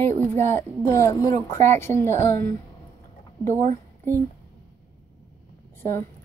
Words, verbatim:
We've got the little cracks in the um door thing. So